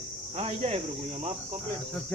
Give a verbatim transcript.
હા, આવી જાય પ્રભુ, અહીંયા માપ કમ્પ્લીટ.